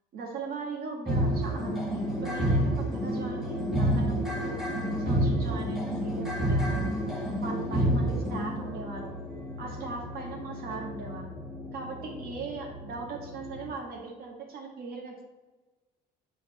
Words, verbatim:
దశల వారీగా ఉండేవారు చాలా మంది. ఇప్పుడు నేనైతే కొత్తగా జాయిన్ అయ్యాను. నాకన్నా ముందు ముందు సంవత్సరం జాయిన్ అయిన సీనియర్స్ ఉండేవారు. వాళ్ళ పైన మళ్ళీ స్టాఫ్ ఉండేవారు. ఆ స్టాఫ్ పైన మా సార్ ఉండేవారు. కాబట్టి ఏ డౌటొచ్చినా సరే వాళ్ళ దగ్గరికెళ్తే చాలా క్లియర్‌గా ఎక్స్